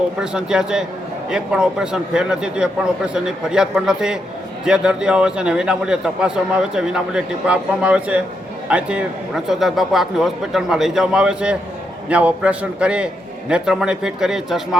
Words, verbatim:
Operation થયા છે, એક પણ ઓપરેશન ફેલ નથી થયું, એક પણ ઓપરેશનની ફરિયાદ પણ નથી. જે દર્દીઓ આવે છે એને વિનામૂલ્યે તપાસવામાં આવે છે, વિનામૂલ્યે ટીપા આપવામાં આવે છે. અહીંથી રણછોડદાસ બાપુ આંખની હોસ્પિટલમાં લઈ જવામાં આવે છે, જ્યાં ઓપરેશન કરી નેત્રમણી ફિટ કરી ચશ્મા